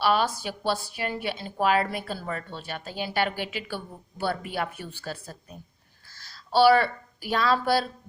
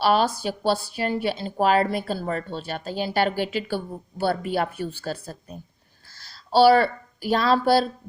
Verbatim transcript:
Asked या question या inquired में कन्वर्ट हो जाता है, या इंटरोगेटेड का वर्ब भी आप यूज़ कर सकते हैं। और यहाँ पर